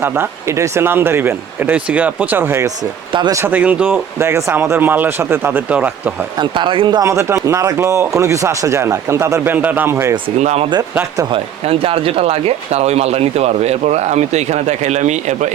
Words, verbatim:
দাদা এটা হচ্ছে নামধারী ব্যান্ড, এটা হচ্ছে প্রচার হয়ে গেছে। তাদের সাথে কিন্তু দেখা গেছে আমাদের মালের সাথে তাদেরটাও রাখতে হয়, তারা কিন্তু আমাদেরটা না রাখলেও কোনো কিছু আসা যায় না, কারণ তাদের ব্যান্ডটার নাম হয়ে গেছে, কিন্তু আমাদের রাখতে হয়। কারণ যার যেটা লাগে তারা ওই মালটা নিতে পারবে। এরপর আমি তো এখানে দেখাইলামই। এরপর